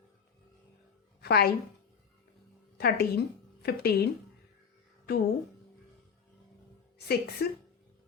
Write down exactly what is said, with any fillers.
five, thirteen, fifteen, two, six,